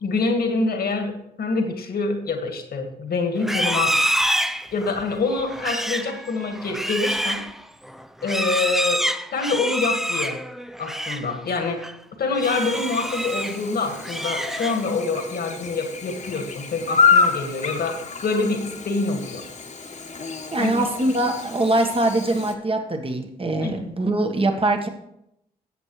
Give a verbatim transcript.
Günün birinde eğer sen de güçlü ya da, işte, zengin konuma ya da, hani, onu karşılayacak konuma ge gelirsen, eee, sen de onu yap diyor aslında. Yani sen o yardımın muhatabı olduğunda aslında şu anda o yo yardımı yap yapıyorsun. Senin aklına geliyor ya da böyle bir isteğin oluyor. Yani aslında olay sadece maddiyat da değil. Eee, bunu yaparken